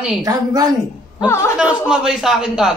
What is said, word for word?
Sabi ba ni? Huwag ka na sumabay sa akin ka.